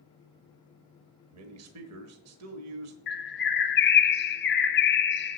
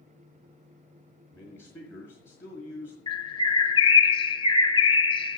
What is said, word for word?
Many speakers still use